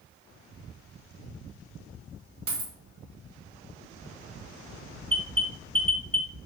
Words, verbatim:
(no speech)